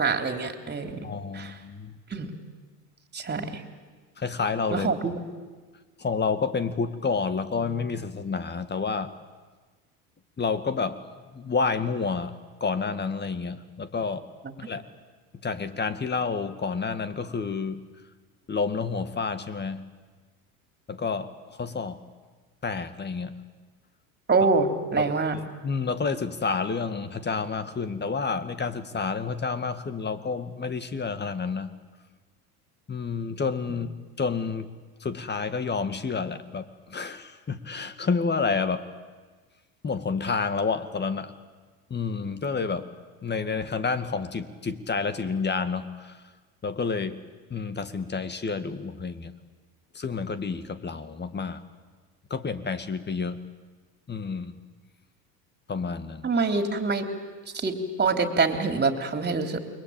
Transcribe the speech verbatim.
หาอะไรเงี้ยเอออ๋อใช่คล้ายๆเราเลยแล้วของพี่ของเราก็เป็นพุทธก่อนแล้วก็ไม่มีศาสนาแต่ว่าเราก็แบบไหว้มั่วก่อนหน้านั้นอะไรอย่างเงี้ยแล้วก็นั่นแหละจากเหตุการณ์ที่เล่าก่อนหน้านั้นก็คือล้มแล้วหัวฟาดใช่ไหมแล้วก็ข้อศอกแตกอะไรอย่างเงี้ย โอ้แรเราก็เลยงมากอืมเราก็เลยศึกษาเรื่องพระเจ้ามากขึ้น แต่ว่าในการศึกษาเรื่องพระเจ้ามากขึ้นเราก็ไม่ได้เชื่อขนาดนั้นนะอืมจนจนสุดท้ายก็ยอมเชื่อแหละแบบเขาเรียกว่าอะไรอะแบบหมดหนทางแล้วอะตอนนั้นอะอืมก็เลยแบบในในทางด้านของจิตจิตใจและจิตวิญญาณเนาะเราก็เลยอืมตัดสินใจเชื่อดูอะไรอย่างเงี้ยซึ่งมันก็ดีกับเรามากๆก็เปลี่ยนแปลงชีวิตไปเยอะอืม ประมาณนั้นทำไมทำไมคิดโปรเตแตนต์ถึงแบบทำให้รู้สึก